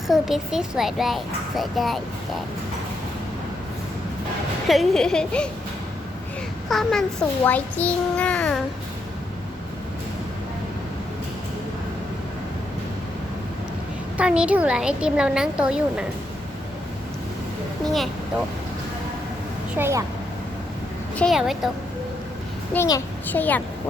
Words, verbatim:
คือพิซซี่สวยด้วยสวยด้วยใช่เพราะมันสวยจริงอ่ะตอนนี้ถึงร้านไอติมเรานั่งโต๊ะอยู่นะนี่ไงโต๊ะช่วยอยากช่วยอยากไว้โต๊ะนี่ไงช่วยอยาก